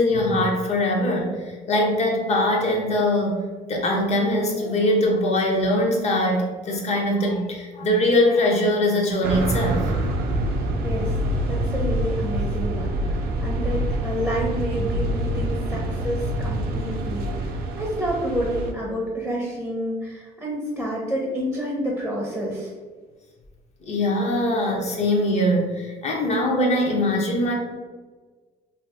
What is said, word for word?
in your heart forever, like that part in the the Alchemist where the boy learns that this kind of the the real treasure is a journey itself. Yes, that's a really amazing one. And that uh, line made people think success completely. I stopped worrying about rushing and started enjoying the process. Yeah, same here. And now when I imagine my